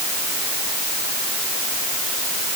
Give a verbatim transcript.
(no speech)